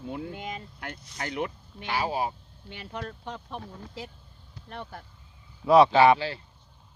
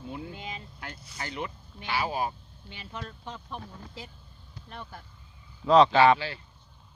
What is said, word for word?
หมุนแมนให้ให้รุดขาวออกแมนพอพอพอหมุนเจ็ดแล้วกับลอกกาบเลย